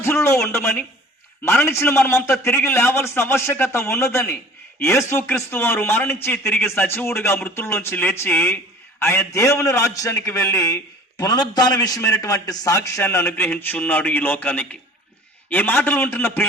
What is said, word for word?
సమాధిలో ఉండమని, మరణించిన మనమంతా తిరిగి లేవాల్సిన ఆవశ్యకత ఉన్నదని, యేసుక్రీస్తు వారు మరణించి తిరిగి సజీవుడిగా మృతుల్లోంచి లేచి ఆయన దేవుని రాజ్యానికి వెళ్ళి పునరుద్ధాన విషయమైనటువంటి సాక్ష్యాన్ని అనుగ్రహించున్నాడు ఈ లోకానికి. ఈ మాటలు ఉంటున్న